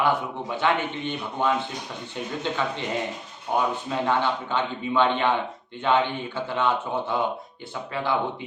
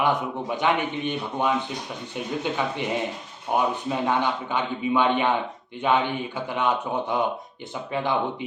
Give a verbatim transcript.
असुर को बचाने के लिए भगवान शिव कृष्ण से युद्ध करते हैं और उसमें नाना प्रकार की बीमारियां, तिजारी, खतरा, चौथ ये सब पैदा होती